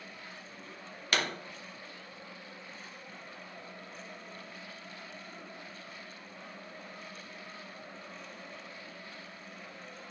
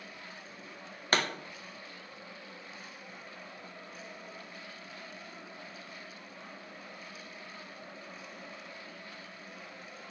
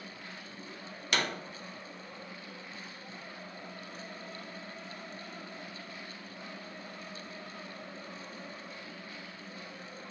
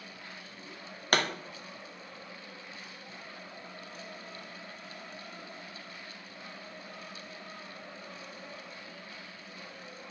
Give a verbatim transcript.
(no speech)